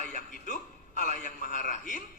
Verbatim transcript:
Allah yang hidup, Allah yang maha rahim,